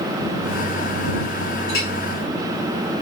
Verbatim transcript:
(no speech)